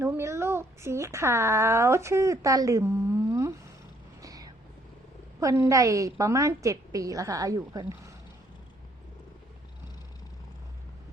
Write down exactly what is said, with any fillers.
หนูมีลูกสีขาวชื่อตาหลึมเพิ่นได้ประมาณเจ็ดปีแล้วค่ะอายุเพิ่น